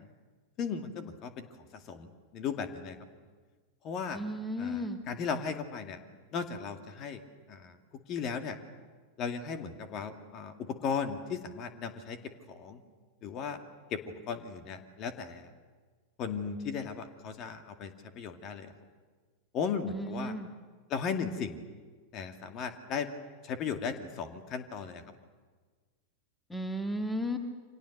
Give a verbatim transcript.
ซึ่งมันก็เหมือนกับว่าเป็นของสะสมในรูปแบบหนึ่งเลยครับ เพราะว่า อือ่า ม การที่เราให้เขาไปเนี่ย นอกจากเราจะให้ อ่า คุกกี้แล้วเนี่ย เรายังให้เหมือนกับว่า อ่า อุปกรณ์ที่สามารถนำไปใช้เก็บของ หรือว่าเก็บอุปกรณ์อื่นเนี่ย แล้วแต่คนที่ได้รับอะ เขาจะเอาไปใช้ประโยชน์ได้เลยอะ เพราะว่ามันเหอมืือนกับว่า ม เราให้ หนึ่ง สิ่ง แต่สามารถได้ ใช้ประโยชน์ได้ถึง สอง ขั้นตอนเลยอะครับ อืม